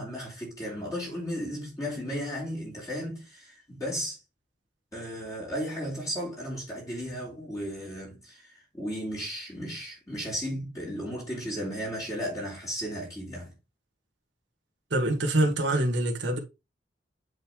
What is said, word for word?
أمّا خفّيت كام، ما أقدرش أقول بنسبة مِيّة في المِيّة يعني أنت فاهم، بس آآ أي حاجة هتحصل أنا مستعد ليها و ومش مش مش هاسيب الأمور تمشي زي ما هي ماشية، لأ ده أنا هاحسّنها أكيد يعني. طب أنت فاهم طبعًا إن الاكتئاب